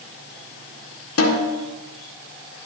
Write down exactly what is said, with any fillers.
(no speech)